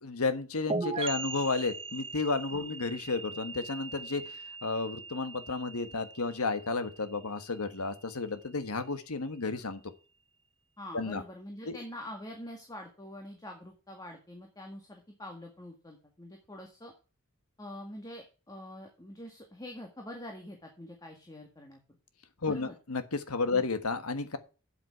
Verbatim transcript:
ज्यांचे ज्यांचे काही अनुभव आलेत, मी ते अनुभव मी घरी शेअर करतो आणि त्याच्यानंतर जे अ, वृत्तमानपत्रामध्ये येतात किंवा जे ऐकायला भेटतात, बाबा असं घडलं, आज तसं घडलं, तर ते ह्या गोष्टी आहे ना मी घरी सांगतो हां, त्यांना. बरोबर. म्हणजे ते त्यांना अवेअरनेस वाढतो आणि जागरूकता वाढते. मग त्यानुसार ती पावलं पण उचलतात. म्हणजे थोडंसं अ, म्हणजे अ, म्हणजे स हे घ खबरदारी घेतात म्हणजे काय शेअर करण्यापूर्वी. हो, न बरोबर? नक्कीच हं. खबरदारी घेता आणि का